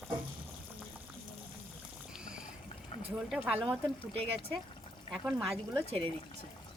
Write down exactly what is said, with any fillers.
ঝোলটা ভালো মতন ফুটে গেছে, এখন মাছগুলো ছেড়ে দিচ্ছি।